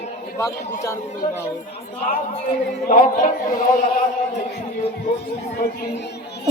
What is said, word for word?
बाकी विचार को